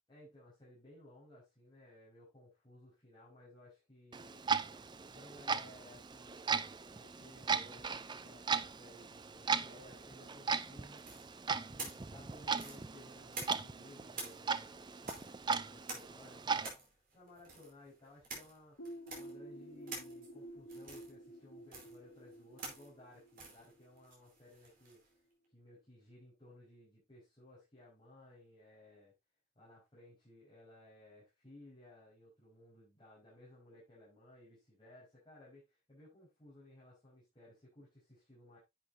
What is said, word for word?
É, então, é uma série bem longa, assim, né? É meio confuso o final, mas eu acho que não é assim, pra maratonar e tal, acho que é uma, uma grande confusão você assistir um episódio atrás do outro, igual Dark. Dark é uma, uma série, né, que, que meio que gira em torno de, de pessoas que a mãe é. Lá na frente ela é filha em outro mundo da, da mesma mulher que ela é mãe e vice-versa. Cara, é bem, é bem confuso, né, em relação ao mistério. Você curte esse estilo mais?